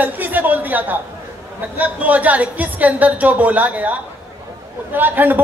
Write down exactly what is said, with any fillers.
गलती से बोल दिया था, मतलब दो हज़ार इक्कीस के अंदर जो बोला गया उत्तराखंड